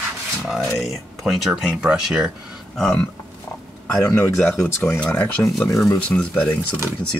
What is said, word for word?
my pointer paintbrush here. Um, I don't know exactly what's going on. Actually, let me remove some of this bedding so that we can see